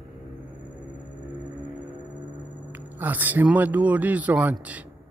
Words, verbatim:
Acima do horizonte